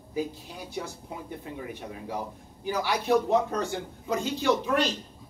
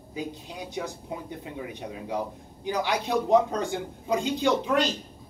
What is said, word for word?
They can't just point the finger at each other and go, you know, I killed one person, but he killed three.